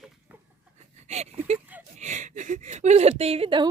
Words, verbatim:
เวลาตีพี่แต่